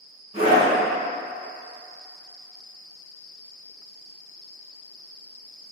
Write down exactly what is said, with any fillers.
(no speech)